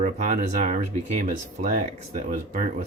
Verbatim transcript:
upon his arms became as flax that was burnt with